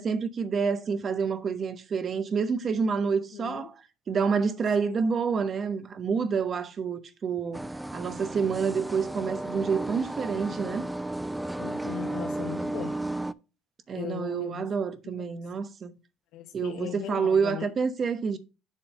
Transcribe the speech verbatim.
Sempre que der, assim, fazer uma coisinha diferente, mesmo que seja uma noite só, Sim. que dá uma distraída boa, né, muda, eu acho, tipo, a nossa semana depois começa de um jeito tão diferente, né. Nossa, muito bom. É, não, Eu eu eu gosto adoro também, nossa. Parece que Eu você falou, eu até renova, né. pensei aqui